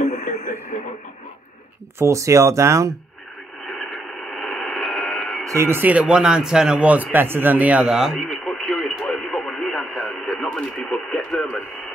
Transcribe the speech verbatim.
Full C R down. So you can see that one antenna was better than the other. You was quite curious, what have you got one of these antennas? Not many people get them, and